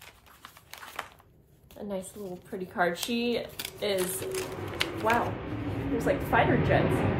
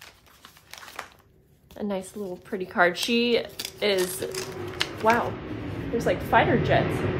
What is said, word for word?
A nice little pretty card. She is, wow, there's like fighter jets.